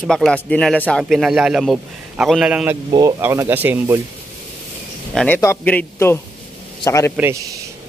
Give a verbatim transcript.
baklas, dinala sa akin, pinalalamove. Ako na lang nagbuo, ako nag-assemble. Yan, ito upgrade to. Saka refresh.